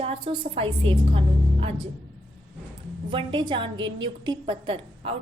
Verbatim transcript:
ਚਾਰ ਸੌ ਸਫਾਈ ਸੇਵਕਾਂ ਨੂੰ ਅੱਜ ਵੰਡੇ ਜਾਣਗੇ ਨਿਯੁਕਤੀ ਪੱਤਰ।